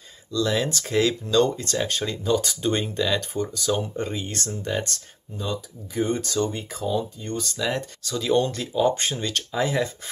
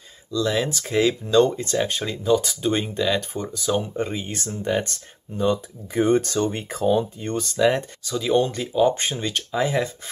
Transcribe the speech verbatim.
landscape. No, it's actually not doing that for some reason. That's not good, so we can't use that. So the only option which I have